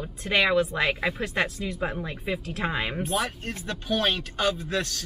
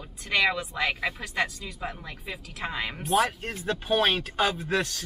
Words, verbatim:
Today I was like, I pushed that snooze button like fifty times. What is the point of this?